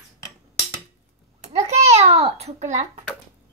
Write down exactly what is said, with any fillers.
Look at your chocolate.